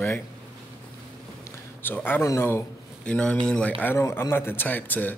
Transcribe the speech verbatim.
right? So I don't know, you know what I mean? Like, I don't, I'm not the type to